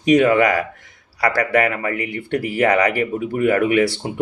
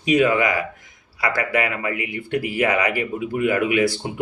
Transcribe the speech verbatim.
ఈలోగా ఆ పెద్ద ఆయన మళ్ళీ లిఫ్ట్ దిగి అలాగే బుడి బుడి అడుగులు వేసుకుంటూ